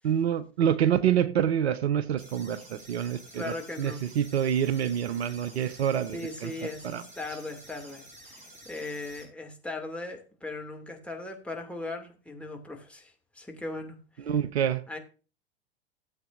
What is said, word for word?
No, lo que no tiene pérdida son nuestras conversaciones, pero Claro que no. necesito irme, mi hermano. Ya es hora de Sí, sí, descansar es para... tarde, es tarde. Eh, es tarde, pero nunca es tarde para jugar Indigo Prophecy. Así que bueno, Nunca. hay